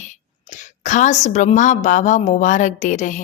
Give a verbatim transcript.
खास ब्रह्मा बाबा मुबारक दे रहे हैं।